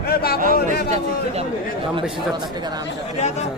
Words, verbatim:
দাম বেশি যাচ্ছে।